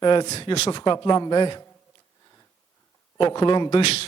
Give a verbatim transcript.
Evet, Yusuf Kaplan Bey, okulun dış